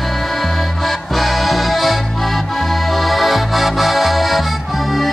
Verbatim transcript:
(no speech)